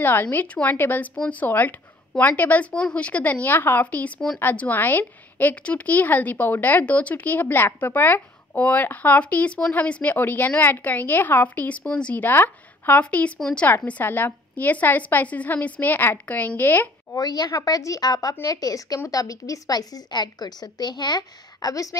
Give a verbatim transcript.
लाल मिर्च, one table spoon salt, one table spoon खुश्क धनिया, हाफ टी स्पून अजवाइन, एक चुटकी हल्दी पाउडर, दो चुटकी ब्लैक पेपर और हाफ टी स्पून हम इसमें ओरिगेनो ऐड करेंगे, हाफ टी स्पून ज़ीरा, half tea spoon chaat masala. ये सारे स्पाइसेस हम इसमें ऐड करेंगे और यहाँ पर जी आप अपने टेस्ट के मुताबिक भी स्पाइसेस ऐड कर सकते हैं। अब इसमें